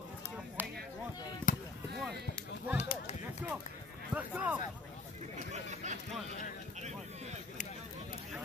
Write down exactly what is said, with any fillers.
Let's go! Let's go!